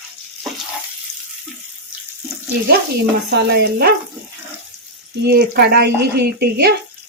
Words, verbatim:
ಈಗ ಈ ಮಸಾಲ ಎಲ್ಲ ಈ ಕಡಾಯಿ ಹೀಟಿಗೆ